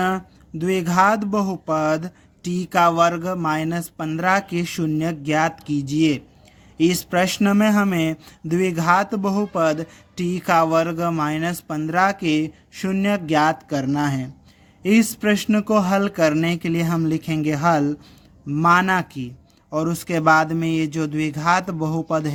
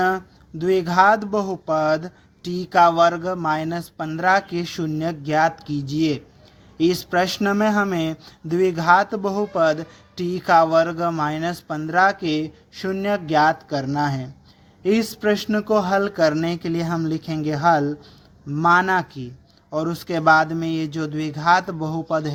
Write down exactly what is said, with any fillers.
द्विघात बहुपद टी का वर्ग माइनस पंद्रह के शून्य ज्ञात कीजिए। इस प्रश्न में हमें द्विघात बहुपद टी का वर्ग माइनस पंद्रह के शून्य ज्ञात करना है। इस प्रश्न को हल करने के लिए हम लिखेंगे हल, माना कि, और उसके बाद में ये जो द्विघात बहुपद है